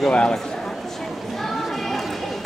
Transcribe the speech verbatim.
Go, Alex.